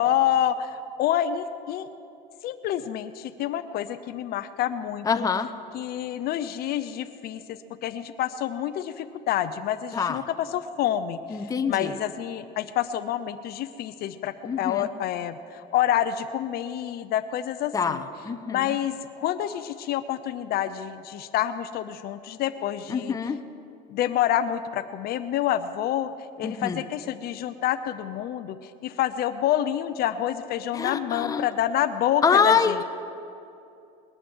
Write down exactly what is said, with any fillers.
Ó, ou aí em simplesmente tem uma coisa que me marca muito, Aham. que nos dias difíceis, porque a gente passou muita dificuldade, mas a gente Tá. nunca passou fome, mas Entendi. assim, a gente passou momentos difíceis pra co eh, ho Uhum. eh, horário de comida, coisas assim. Tá. Uhum. Mas quando a gente tinha a oportunidade de estarmos todos juntos, depois de Uhum. demorar muito pra comer, meu avô, ele fazia Uhum. questão de juntar todo mundo e fazer o bolinho de arroz e feijão na mão pra dar na boca da Ai! gente.